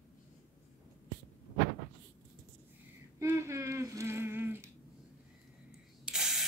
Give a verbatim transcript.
Mm-hmm.